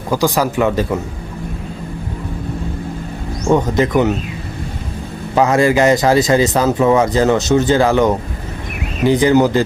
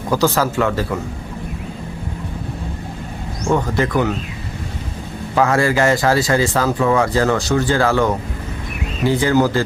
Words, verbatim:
কত সানফ্লাওয়ার দেখুন। ওহ দেখুন পাহাড়ের গায়ে সারি সারি সানফ্লাওয়ার যেন সূর্যের আলো নিজের মধ্যে